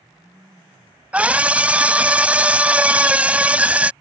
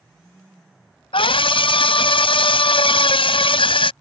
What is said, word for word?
(no speech)